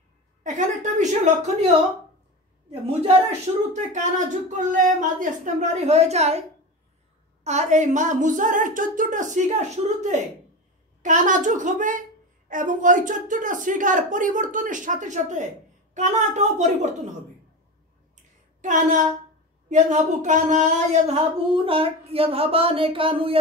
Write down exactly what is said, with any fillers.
এখানে একটা বিষয় লক্ষণীয় যে মুজারের শুরুতে কানা যোগ করলে মাদি ইস্তেমরারি হয়ে যায়, আর এই মুজারের চোদ্দটা সিগার শুরুতে কানা যোগ হবে এবং ওই চোদ্দটা সিগার পরিবর্তনের সাথে সাথে কানাটাও পরিবর্তন হবে। কানা, ইয়াযহাবু কানা, ইয়াযহাবুনা, ইয়াযহাবানে, কানু।